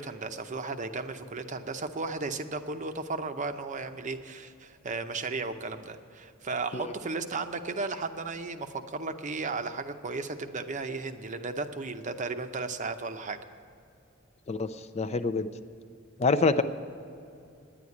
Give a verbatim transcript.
هندسه، وفي واحد هيكمل في كليه هندسه، في واحد هيسيب ده كله ويتفرغ بقى ان هو يعمل ايه، آه، مشاريع والكلام ده. فحط في الليست عندك كده لحد انا ايه ما افكر لك ايه على حاجه كويسه تبدا بيها ايه هندي، لان ده طويل، ده تقريبا ثلاث ساعات ولا حاجه. خلاص ده حلو جدا. عارف انا كمان